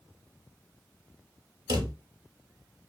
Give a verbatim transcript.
(no speech)